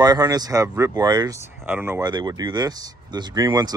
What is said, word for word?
Wire harness have rip wires. I don't know why they would do this. This green one's